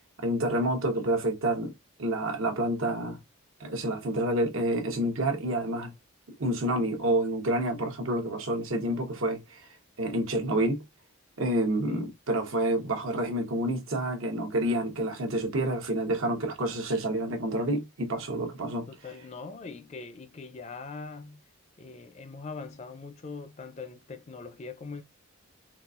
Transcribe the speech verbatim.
Hay un terremoto que puede afectar la, la planta, eh, es la central eh, es nuclear y además un tsunami. O en Ucrania, por ejemplo, lo que pasó en ese tiempo que fue eh, en Chernobyl, em, pero fue bajo el régimen comunista, que no querían que la gente supiera, al final dejaron que las cosas se salieran de control y, y pasó lo que pasó. Total, no, y que, y que ya eh, hemos avanzado mucho tanto en tecnología como en